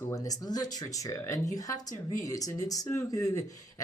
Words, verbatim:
school and there's literature and you have to read it and it's so good.